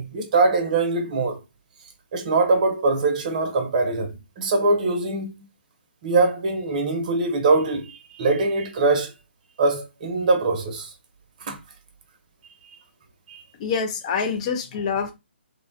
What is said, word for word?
we start enjoying it more. It's not about perfection or comparison. It's about using we have been meaningfully without letting it crush us in the process. Yes, I'll just love